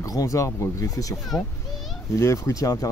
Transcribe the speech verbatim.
grands arbres greffés sur francs. Et les haies fruitières internes